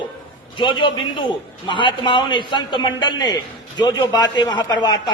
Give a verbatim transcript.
जो जो बिंदु महात्माओं ने, संत मंडल ने जो जो बातें वहां पर वार्ता